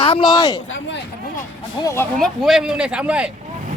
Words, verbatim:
สามร้อยสามร้อยผมบอกผมบอกว่าผมว่าปุ๋ยผมต้องได้สามร้อย